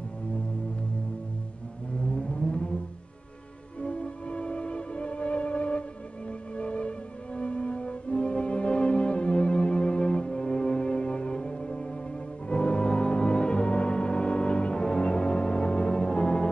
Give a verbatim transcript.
(no speech)